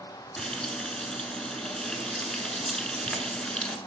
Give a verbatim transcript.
(no speech)